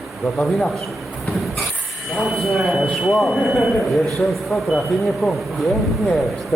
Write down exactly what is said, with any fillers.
Gotowi na trzy. Dobrze. Weszło. Pierwszeństwo, trafienie punkt. Pięknie.